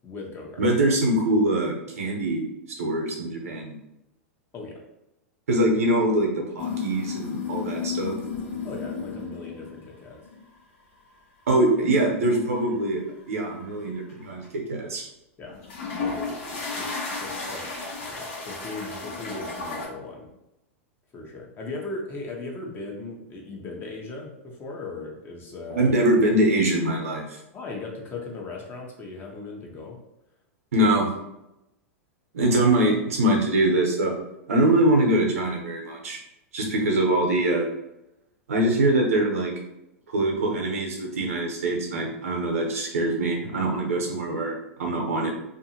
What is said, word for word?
with go-karts. But there's some cool uh, candy stores in Japan. Oh yeah. Because like, you know, like the Pockies and all that stuff. Oh yeah, like a million different Kit Kats. Oh yeah, there's probably, yeah, a million different kinds of Kit Kats. Yeah. The food, the food is the number one, for sure. Have you ever, hey, have you ever been, you been to Asia before, or is... Uh, I've never been to Asia in my life. Oh, you got to cook in the restaurants, but you haven't been to go? No. It's on my, it's my to-do list, though. I don't really want to go to China very much, just because of all the, uh, I just hear that they're, like, political enemies with the United States, and I, I don't know, that just scares me. I don't want to go somewhere where I'm not wanted.